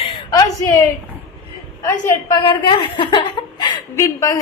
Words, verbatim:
ओ शेट ओ शेट पगार द्या बिन पगार